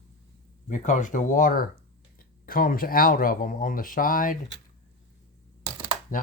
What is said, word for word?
because the water comes out of them on the side. Now